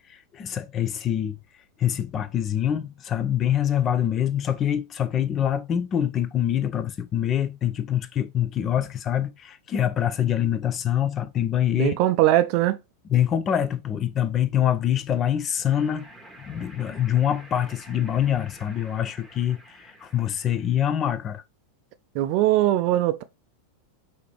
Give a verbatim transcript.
essa, esse, esse parquezinho, sabe? Bem reservado mesmo. Só que, aí- só que aí lá tem tudo. Tem comida para você comer, tem tipo uns, qui- um quiosque, sabe? Que é a praça de alimentação, sabe? Tem Bem banheiro, completo, né? bem completo, pô. E também tem uma vista lá insana de, de uma parte, assim, de Balneário, sabe? Eu acho que você ia amar, cara. Eu vou, vou anotar.